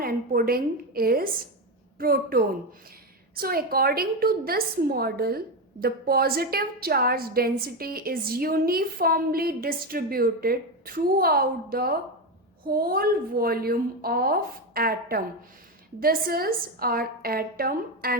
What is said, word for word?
and pudding is proton. So according to this model, the positive charge density is uniformly distributed throughout the whole volume of atom. This is our atom, and